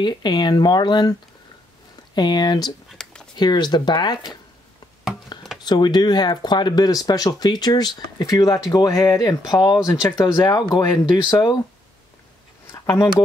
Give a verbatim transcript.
and Marlin. And here's the back. So we do have quite a bit of special features. If you would like to go ahead and pause and check those out, go ahead and do so. I'm going to go